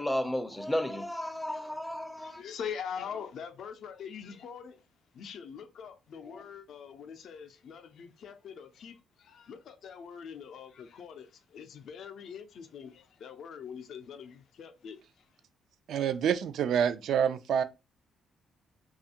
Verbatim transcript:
law of Moses. None of you. Say out that verse right there you just quoted. You should look up the word uh, when it says none of you kept it or keep. Look up that word in the uh, concordance. It's very interesting, that word, when he says none of you kept it. In addition to that, John five.